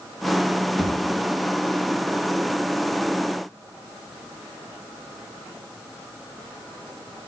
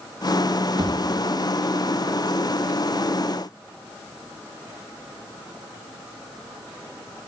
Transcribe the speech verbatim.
(no speech)